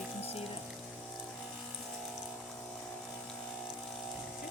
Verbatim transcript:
You can see that.